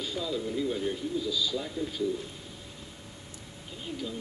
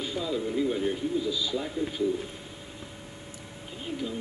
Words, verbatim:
His father, when he went here, he was a slacker too. Can I go?